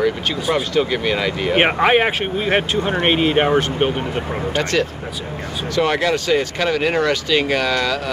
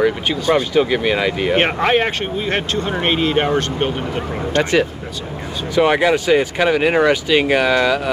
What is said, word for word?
But you can probably still give me an idea. Yeah, I actually, we had two hundred eighty-eight hours in building the prototype. That's it. That's it, yeah. So, so I got to say, it's kind of an interesting uh,